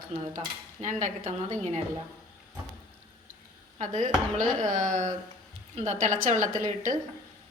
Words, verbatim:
കേട്ടോ. ഞാൻ ഉണ്ടാക്കി തന്നത് ഇങ്ങനെയല്ല. അത് നമ്മൾ എന്താ തിളച്ച വെള്ളത്തിലിട്ട്